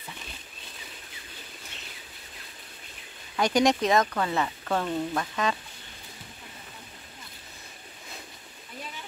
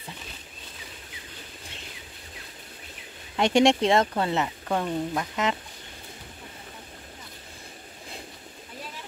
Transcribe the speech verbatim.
Ahí tiene cuidado con la con bajar.